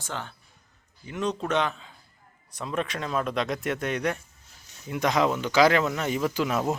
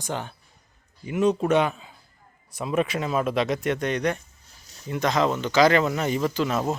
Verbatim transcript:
ಸ ಇನ್ನೂ ಕೂಡ ಸಂರಕ್ಷಣೆ ಮಾಡೋದು ಅಗತ್ಯತೆ ಇದೆ. ಇಂತಹ ಒಂದು ಕಾರ್ಯವನ್ನು ಇವತ್ತು ನಾವು